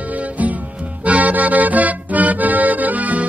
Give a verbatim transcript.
(no speech)